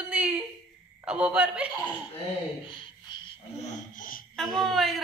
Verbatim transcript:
Nih, Amo Barbie. Amo